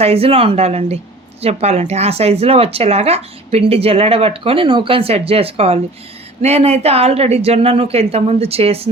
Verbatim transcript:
సైజులో ఉండాలండి చెప్పాలంటే. ఆ సైజులో వచ్చేలాగా పిండి జల్లెడ పట్టుకొని నూకని సెట్ చేసుకోవాలి. నేనైతే ఆల్రెడీ జొన్న నూక ఇంతకుముందు చేసిన